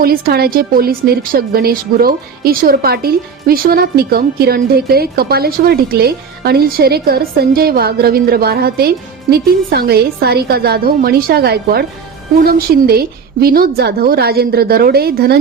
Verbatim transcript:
police ठाण्याचे police निरीक्षक गणेश गुरव, ईश्वर पाटील, विश्वनाथ निकम, किरण ढेकळे, कपालेश्वर ढिकले, अनिल शेरेकर, संजय वाघ, रवींद्र बारहाते, नितीन सांगळे, सारिका जाधव, मनीषा गायकवाड, पूनम शिंदे, विनोद जाधव, राजेंद्र दरोडे, धनंजय